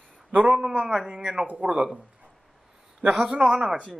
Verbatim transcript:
泥沼が人間の心だと思ってる。で、蓮の花が真